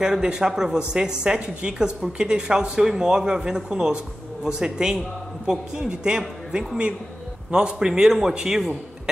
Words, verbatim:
Quero deixar para você sete dicas por que deixar o seu imóvel à venda conosco. Você tem um pouquinho de tempo? Vem comigo. Nosso primeiro motivo